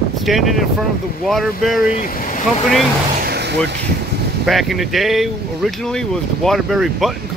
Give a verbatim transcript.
Standing in front of the Waterbury Company, which back in the day originally was the Waterbury Button Company.